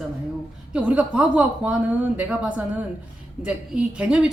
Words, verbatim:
잖아요. 그러니까 우리가 과부하 고하는 내가 봐서는 이제 이 개념이